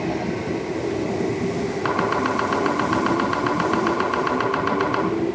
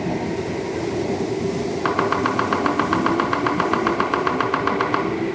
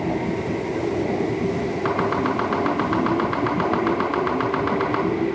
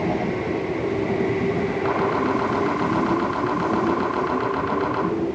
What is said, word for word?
(no speech)